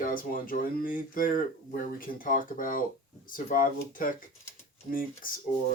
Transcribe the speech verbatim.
You guys want to join me there where we can talk about survival techniques or